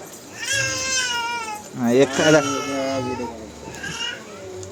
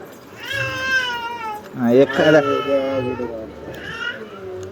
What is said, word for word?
एक